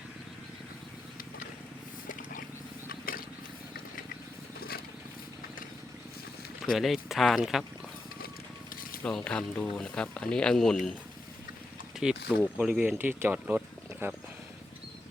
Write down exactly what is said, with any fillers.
เผื่อได้ทานครับลองทำดูนะครับอันนี้องุ่นที่ปลูกบริเวณที่จอดรถนะครับ